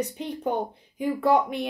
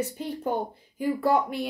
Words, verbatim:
There's people who got me